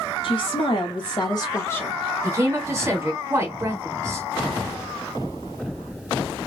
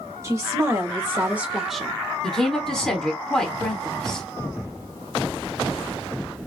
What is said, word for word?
She smiled with satisfaction. He came up to Cedric, quite breathless.